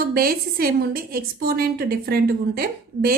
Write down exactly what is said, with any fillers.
base same ఉండి exponent డిఫరెంట్గా ఉంటే బేస్